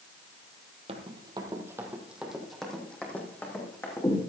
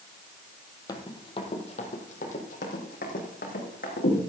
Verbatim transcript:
(no speech)